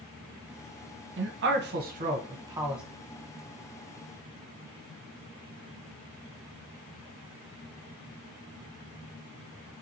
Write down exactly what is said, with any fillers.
An artful stroke of policy.